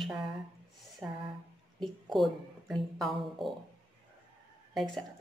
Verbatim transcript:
siya sa likod ng taong ko. Like sa,